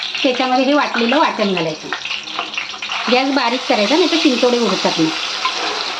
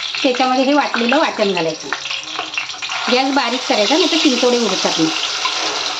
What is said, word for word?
त्याच्यामध्ये हे वाटलेलं वाटण घालायचं. गॅस बारीक करायचा, नाही तर चिंचोडे उडतात मग.